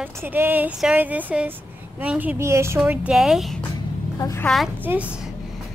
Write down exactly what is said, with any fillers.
Today, sorry, this is going to be a short day of practice.